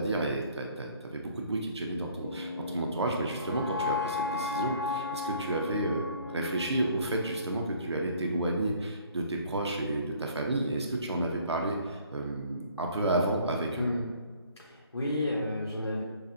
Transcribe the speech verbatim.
dire, et tu avais beaucoup de bruit qui te gênait dans ton, dans ton entourage, mais justement, quand tu as pris cette décision, est-ce que tu avais euh, réfléchi au fait justement que tu allais t'éloigner de tes proches et de ta famille? Est-ce que tu en avais parlé euh, un peu avant avec eux? Oui, heu, j'en avais